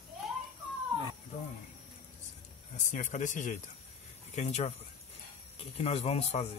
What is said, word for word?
Então, assim vai ficar desse jeito. O que a gente vai, o que, que nós vamos fazer?